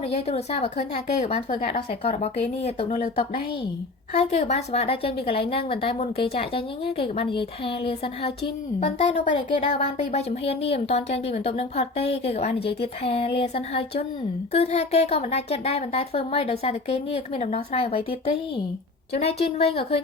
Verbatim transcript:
យើងទូរស័ព្ទបើឃើញថាគេបានធ្វើការដោះស្រាយកលរបស់គេនេះទុកនៅលើតុដែរហើយគេក៏បានស្វាដើរចេញពីកន្លែងហ្នឹងប៉ុន្តែមុនគេចាក់ចាញ់ហ្នឹងគេក៏បាននិយាយថាលាសិនហើយជីនប៉ុន្តែនៅពេលដែលគេដើរបានពីរបីជំហាននេះមិនទាន់ចេញពីបន្ទប់នឹងផុតទេគេក៏បាននិយាយទៀតថាលាសិនហើយជុនគឺថាគេក៏មិនដាច់ចិត្តដែរប៉ុន្តែធ្វើម៉េចដោយសារតែគេនេះគ្មានដំណោះស្រាយអ្វីទៀតទេចំណែកជីនវិញក៏ឃើញ